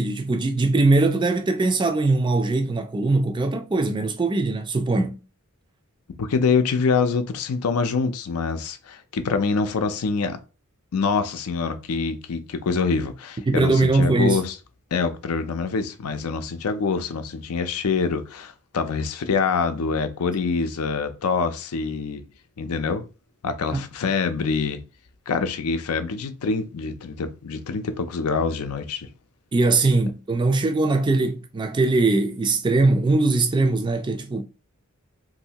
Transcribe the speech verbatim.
De, tipo, de, de primeira tu deve ter pensado em um mau jeito na coluna, qualquer outra coisa, menos Covid, né? Suponho. Porque daí eu tive os outros sintomas juntos, mas que pra mim não foram assim, ah, nossa senhora, que, que, que coisa horrível. O que Eu não predominou sentia foi isso. gosto, é o que predominou fez, mas eu não sentia gosto, não sentia cheiro, tava resfriado, é coriza, tosse, entendeu? Aquela febre. Cara, eu cheguei febre de trinta de trinta de trinta e poucos graus de noite. E assim, tu não chegou naquele, naquele extremo, um dos extremos, né? Que é tipo